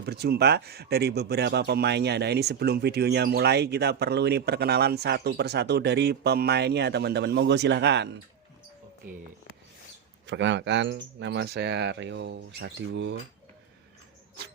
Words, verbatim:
Berjumpa dari beberapa pemainnya. Nah, ini sebelum videonya mulai kita perlu ini perkenalan satu persatu dari pemainnya, teman-teman. Monggo silahkan. Oke, perkenalkan, nama saya Rio Sadiwo.